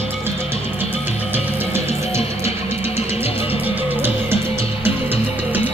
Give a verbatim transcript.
(no speech)